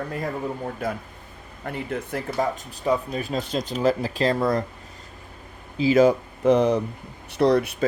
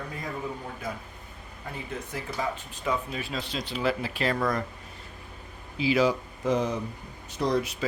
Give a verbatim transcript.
I may have a little more done. I need to think about some stuff, and there's no sense in letting the camera eat up uh, storage space.